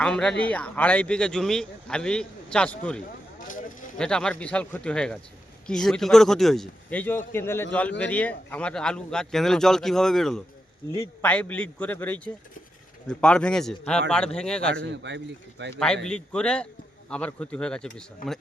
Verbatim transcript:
আমরারই আড়াই বিঘা জমি আমি চাষ করি, যেটা আমার বিশাল ক্ষতি হয়ে গেছে। কি কি করে ক্ষতি হয়েছে? এই যে কেন্দ্রে জল বেরিয়ে আমার আলু গাছ। কেন্দ্রে জল কিভাবে বেরোলো? লিক, পাইপ লিক করে বেরিয়েছে। পাড় ভেঙেছে? হ্যাঁ, পাড় ভেঙে গেছে, পাইপ লিক করে আমার ক্ষতি হয়ে গেছে বিশাল। মানে